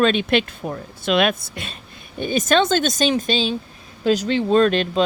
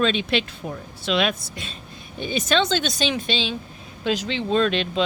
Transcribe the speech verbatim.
already picked for it. So that's, it sounds like the same thing, but it's reworded, but